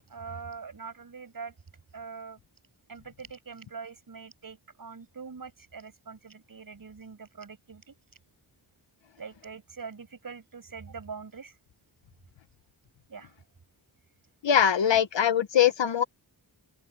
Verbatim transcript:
Uh, not only that, uh, empathetic employees may take on too much responsibility, reducing the productivity. Like it's uh, difficult to set the boundaries. Yeah. Yeah, like I would say some more